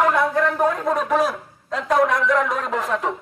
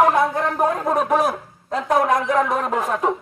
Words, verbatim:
Tahun anggaran dua ribu dua puluh dan tahun anggaran dua ribu dua puluh satu.